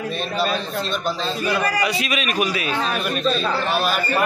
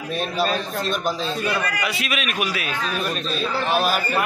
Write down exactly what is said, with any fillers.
Sewer बंद है, sewer नहीं खुलते।